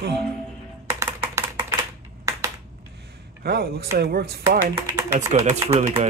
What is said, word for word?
Well, it looks like it works fine. That's good. That's really good.